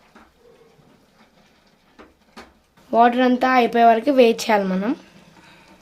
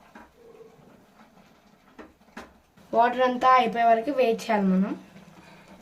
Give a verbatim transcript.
Water అంతా అయిపోయే వరకు వెయిట్ చేయాలి మనం.